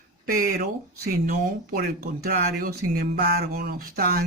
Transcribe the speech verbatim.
Pero si no, por el contrario, sin embargo, no obstante,